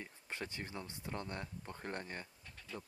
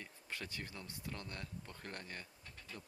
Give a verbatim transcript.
w przeciwną stronę, pochylenie do